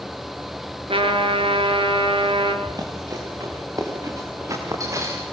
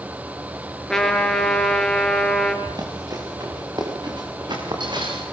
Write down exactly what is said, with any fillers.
(no speech)